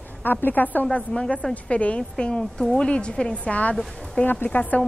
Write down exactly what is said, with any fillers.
A aplicação das mangas são diferentes, tem um tule diferenciado, tem aplicação